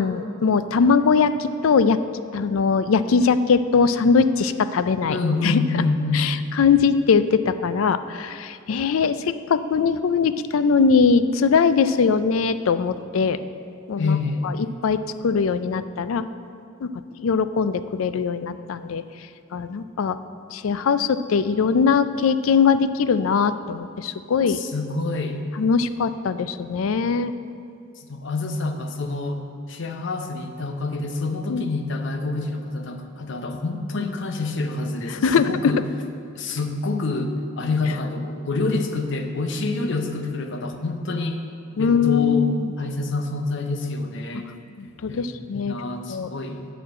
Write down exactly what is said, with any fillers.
もう卵焼きと焼き、あの、焼き鮭とサンドイッチしか食べなういみたいんうなん。感じって言ってたから、えー、せっかく日本に来たのに辛いですよねと思って、もうなんかいっぱい作るようになったら、なんか喜んでくれるようになったんで、あ、なんかシェアハウスっていろんな経験ができるなと思って、すごいすごい。楽しかったですね。そのあずさんがそのシェアハウスに行ったおかげで、その時にいた外国人の方々方々、本当に感謝してるはずです。すごく、すっごくありがたかった。お料理作って、美味しい料理を作ってくれる方、本当に、うーえっと、ん。大切な存在ですよあ、ね。本当ですね。いいな、すごい。